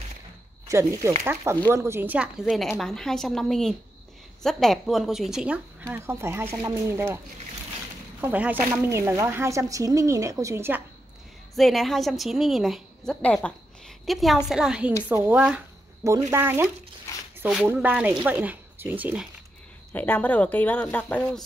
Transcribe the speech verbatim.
Chuẩn như kiểu tác phẩm luôn cô chú anh chị ạ. Cái dây này em bán hai trăm năm mươi nghìn. Rất đẹp luôn cô chú anh chị nhá. Ha, không phải hai trăm năm mươi nghìn đâu ạ. Không phải hai trăm năm mươi nghìn mà nó là hai trăm chín mươi nghìn đấy cô chú anh chị ạ. Dây này hai trăm chín mươi nghìn này, rất đẹp ạ. À. Tiếp theo sẽ là hình số bốn mươi ba nhé. Số bốn mươi ba này cũng vậy này, chú anh chị này. Đấy, đang bắt đầu là cây bắt đầu đặc bắt đầu